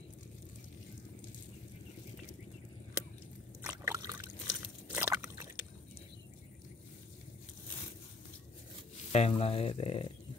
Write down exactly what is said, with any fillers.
Em lại để